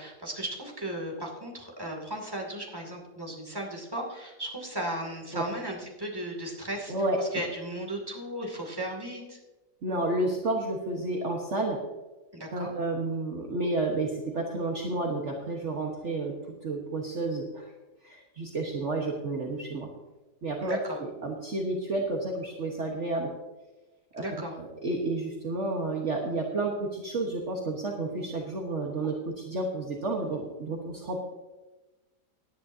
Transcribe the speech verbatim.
Parce que je trouve que, par contre, heu, prendre sa douche, par exemple, dans une salle de sport, je trouve ça, mmh, ça Ouais. emmène un petit peu de de stress Ouais. parce qu'il y a du monde autour, il faut faire vite. Non, le sport, je le faisais en salle, D'accord. hem, mais heu, mais c'était pas très loin de chez moi, donc après je rentrais, heu, toute, heu, poisseuse jusqu'à chez moi et je prenais la douche chez moi. Mais après, ouais, D'accord. c'est un petit rituel comme ça que je trouvais ça agréable. Heu D'accord. et et justement, heu, il y a il y a plein de petites choses, je pense, comme ça qu'on fait chaque jour, heu, dans notre quotidien pour se détendre, dont dont on se rend